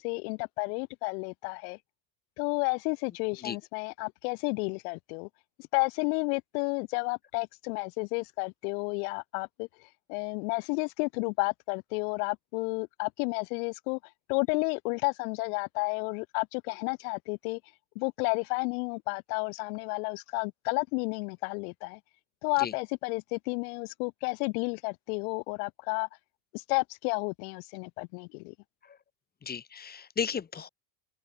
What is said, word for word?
से इंटरप्रेट कर लेता है, तो ऐसी जी। सिचुएशंस में आप कैसे डील करते हो? स्पेशली विथ जब आप टेक्स्ट मैसेजेस करते हो या आप मैसेजेस के थ्रू बात करते हो और आप आपके मैसेजेस को टोटली उल्टा समझा जाता है और आप जो कहना चाहते थे वो क्लैरिफाई नहीं हो पाता और सामने वाला उसका गलत मीनिंग निकाल लेता है। तो आप जी। ऐसी परिस्थिति में उसको कैसे डील करते हो और आपका स्टेप्स क्या होते हैं उससे निपटने के लिए? जी। देखिए,